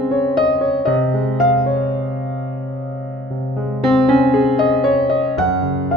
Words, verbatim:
(no speech)